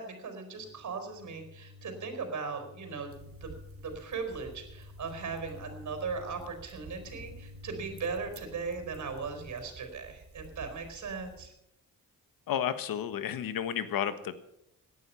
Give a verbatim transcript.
because it just causes me to think about, you know, the, the privilege of having another opportunity to be better today than I was yesterday, if that makes sense. Oh, absolutely. And you know, when you brought up the